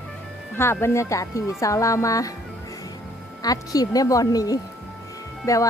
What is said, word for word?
ภาพบรรยากาศที่สาวลาวมาอัดคลิปในบอนนี้แบบว่า